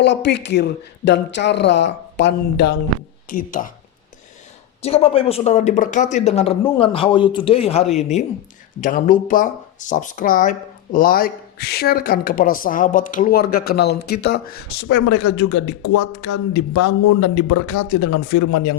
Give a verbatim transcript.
pola pikir dan cara pandang kita. Jika Bapak Ibu Saudara diberkati dengan renungan How Are You Today hari ini, jangan lupa subscribe, like, sharekan kepada sahabat, keluarga, kenalan kita, supaya mereka juga dikuatkan, dibangun, dan diberkati dengan firman yang